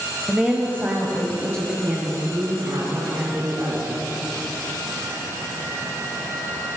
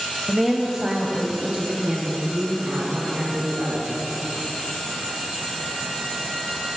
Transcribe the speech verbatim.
The man looked silently to each of the candles, breathing out one after the other.